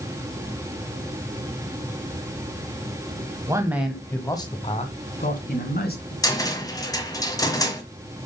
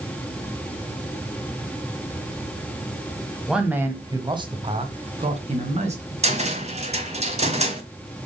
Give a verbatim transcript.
One man who lost the part got in a most